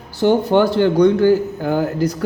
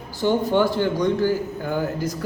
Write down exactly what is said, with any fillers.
So first we are going to uh, discuss